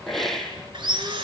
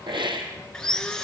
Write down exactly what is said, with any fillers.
(no speech)